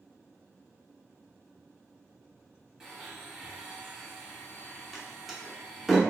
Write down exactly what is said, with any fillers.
(no speech)